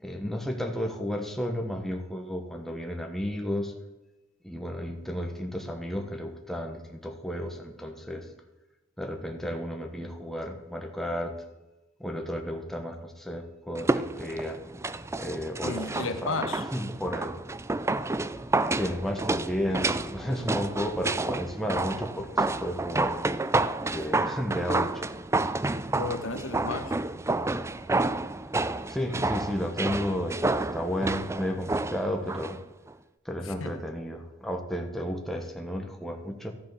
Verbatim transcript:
Eh, no soy tanto de jugar solo, más bien juego cuando vienen amigos y bueno, y tengo distintos amigos que les gustan distintos juegos, entonces de repente alguno me pide jugar Mario Kart o el otro le gusta más, no sé, juegos de pelea eh, o el, el Smash. Por el, sí, el Smash también es un buen juego para jugar encima de muchos porque se puede jugar de, de a ocho. ¿Tenés el Smash? Sí, sí, sí, lo tengo, está bueno, es medio complicado, pero, pero es entretenido. ¿A usted te gusta ese, no? ¿Le jugás mucho?